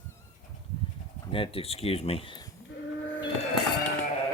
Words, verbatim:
You have to excuse me.